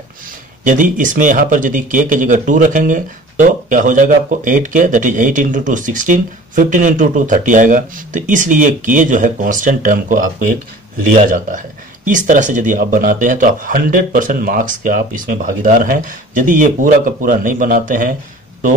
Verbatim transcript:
यदि इसमें यहाँ पर यदि k के जगह टू रखेंगे तो क्या हो जाएगा आपको एट के, that is eight into two sixteen, fifteen into two thirty आएगा। तो इसलिए k जो है कांस्टेंट टर्म को आपको एक लिया जाता है। इस तरह से यदि आप बनाते हैं तो आप हंड्रेड परसेंट मार्क्स के आप इसमें भागीदार हैं। यदि ये पूरा का पूरा नहीं बनाते हैं तो